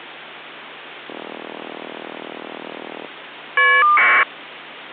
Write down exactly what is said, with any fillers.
(no speech)